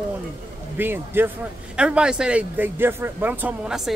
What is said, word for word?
on being different. Everybody say they they different, but I'm talking when I say